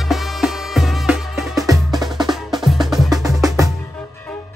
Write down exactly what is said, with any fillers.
(no speech)